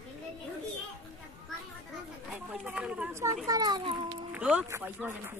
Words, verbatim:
तो